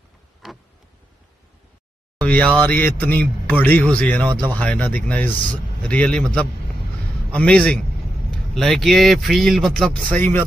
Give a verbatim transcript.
यार ये इतनी बड़ी खुशी है ना, मतलब हाइना दिखना इज रियली मतलब अमेजिंग। लाइक ये फील मतलब सही में